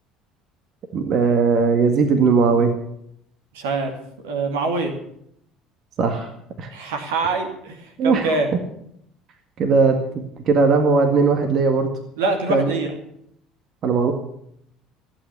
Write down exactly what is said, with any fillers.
آه يزيد بن معاوية. مش عارف. آه معاوية. صح. حاي. كم كام؟ كده كده، لا هو اتنين واحد ليا برضه. لا اتنين واحد كام؟ ليا. انا بقول